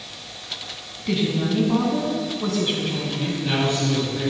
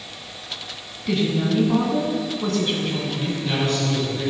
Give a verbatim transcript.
Did you know any, Barbara? Was he your trainer? He, that was some of the